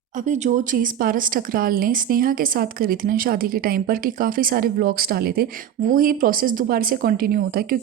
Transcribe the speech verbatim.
अभी जो चीज़ पारस ठकराल ने स्नेहा के साथ करी थी ना शादी के टाइम पर, कि काफ़ी सारे व्लॉग्स डाले थे, वो ही प्रोसेस दोबारा से कंटिन्यू होता है। क्योंकि